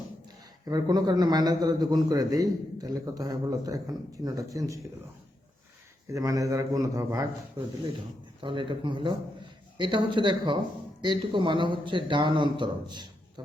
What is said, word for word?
এবার কোনো কারণে মাইনাস দ্বারা যদি গুণ করে দিই তাহলে কত হয় বলো তো, এখন চিহ্নটা চেঞ্জ হয়ে গেল, এই যে মাইনাস দ্বারা গুণ অথবা ভাগ করে দিলে এটা হবে। তাহলে এরকম হলো, এটা হচ্ছে দেখো এইটুকু মানে হচ্ছে ডান অন্তরজ।